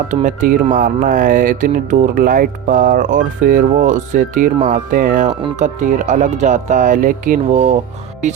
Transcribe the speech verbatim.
तुम्हें तीर मारना है इतनी दूर लाइट पर। और फिर वो उससे तीर मारते हैं, उनका तीर अलग जाता है लेकिन वो